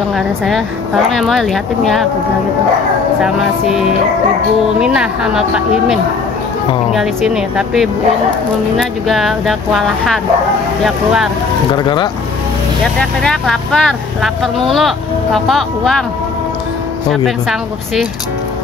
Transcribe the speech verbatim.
Nggak ada saya, orang yang mau lihatin ya, aku bilang gitu. Sama si Ibu Mina sama Pak Imin oh. tinggal di sini. Tapi Bu, Bu Mina juga udah kewalahan, dia keluar. Gara-gara? Ya teriak-teriak lapar, lapar mulu, pokok uang. Siapa oh, gitu. yang sanggup sih?